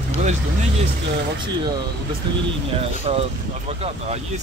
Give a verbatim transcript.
Подождите, у меня есть вообще удостоверение, это адвоката, а есть